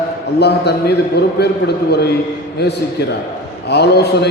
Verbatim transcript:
அல்லாஹ் தன் மீது பொறுப்பேற்படுத்துவரை நேசிக்கிறார். ஆலோசனை